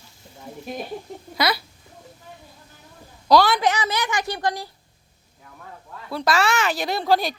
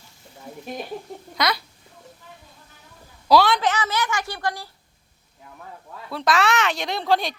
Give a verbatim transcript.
ฮะออนไปเอาแม่ถ่ายคลิปก่อนนี่คุณป้าอย่าลืมคนเห็ด